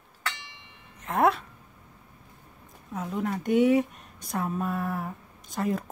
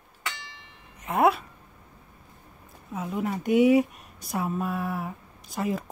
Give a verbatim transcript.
ya. Lalu nanti sama sayur